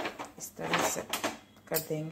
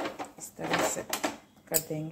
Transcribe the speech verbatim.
इस तरह से कर देंगे।